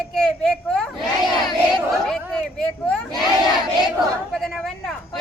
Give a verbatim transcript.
ಬೇಕು ಬೇಕು ಬೇಕು ಬೇಕು ಬೇಕು